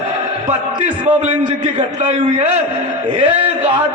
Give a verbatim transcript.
बत्तीस बम इंजन की घटनाएं हुई है। एक